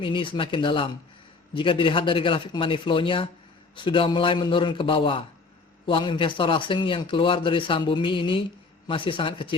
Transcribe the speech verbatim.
ini semakin dalam. Jika dilihat dari grafik money flow-nya, sudah mulai menurun ke bawah. Uang investor asing yang keluar dari saham bumi ini masih sangat kecil.